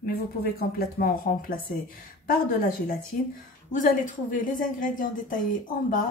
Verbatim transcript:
mais vous pouvez complètement remplacer par de la gélatine. Vous allez trouver les ingrédients détaillés en bas.